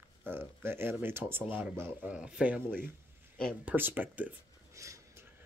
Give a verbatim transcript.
Uh, that anime talks a lot about uh, family and perspective.